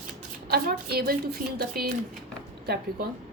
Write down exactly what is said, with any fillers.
I'm not able to feel the pain, Capricorn.